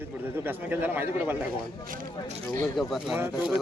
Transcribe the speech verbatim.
तो बॅट्समॅन केला माहिती कुठे पडला